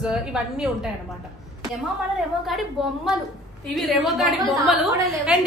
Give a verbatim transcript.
ఇవన్నీ ఉంటాయి అన్నమాట. రెమో మన రెమో గాడి బొమ్మలు, ఇవి రెమో గాడి బొమ్మలు. అండ్